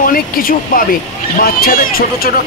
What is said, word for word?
অনেক কিছু পাবে, বাচ্চাদের ছোট ছোট